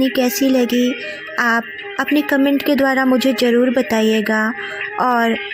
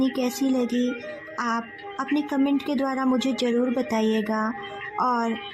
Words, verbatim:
कैसी लगी आप अपने कमेंट के द्वारा मुझे ज़रूर बताइएगा। और